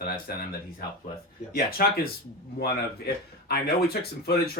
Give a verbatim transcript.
that I've sent him that he's helped with. Yeah, yeah Chuck is one of. If, I know we took some footage from.